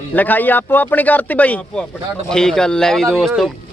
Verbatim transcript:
ਲਿਖਾਈ ਆਪੋ ਆਪਣੀ ਕਰਤੀ ਬਾਈ। ਠੀਕ ਆ ਲੈ ਵੀ ਦੋਸਤੋ